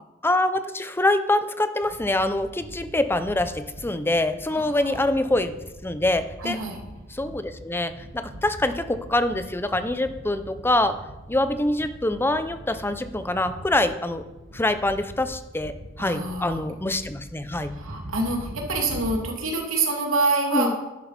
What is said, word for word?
ああ、私フライパン使ってますね。あの、キッチンペーパー濡らして包んで、その上にアルミホイル包んで、で、はいはい。そうですね。なんか確かに結構かかるんですよ。だからにじゅっぷんとか、弱火でにじゅっぷん、場合によってはさんじゅっぷんかな、くらい、あの、フライパンで蓋して、はい、あの、あ蒸してますね。はい。あ、あの、やっぱりその、時々その場合はうん。